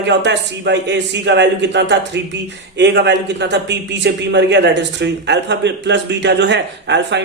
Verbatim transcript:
क्या होता है सी बाई ए, सी का वैल्यू कितना था थ्री पी, ए का वैल्यू कितना था पी, पी से पी मर गया that is three. Alpha plus beta जो है अल्फा